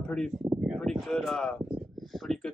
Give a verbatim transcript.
pretty pretty good uh, pretty good